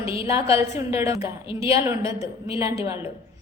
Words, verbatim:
ఇలా కలిసి ఉండడం ఇంకా ఇండియాలో ఉండొద్దు మీలాంటి వాళ్ళు.